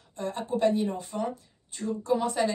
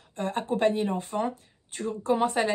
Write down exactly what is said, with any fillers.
euh, accompagner l'enfant. Tu commences à